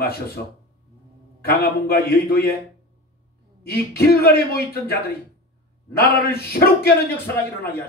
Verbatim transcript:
하셔서 강화문과 여의도에 이 길거리에 모였던 자들이 나라를 새롭게 하는 역사가 일어나게 하시고